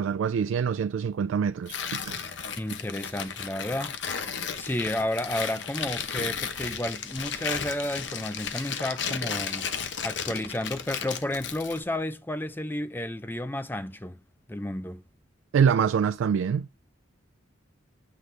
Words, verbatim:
algo así, cien o ciento cincuenta metros. Interesante, la verdad. Sí, ahora, ahora como que, porque igual mucha de esa información también estaba como actualizando, pero por ejemplo, ¿vos sabes cuál es el, el río más ancho del mundo? El Amazonas también.